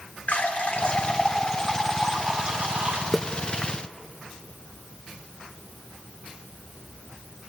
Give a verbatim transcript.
(no speech)